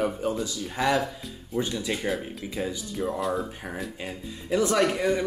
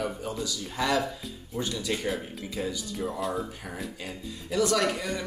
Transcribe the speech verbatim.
of illnesses you have, we're just gonna take care of you because you're our parent. And, and it's like,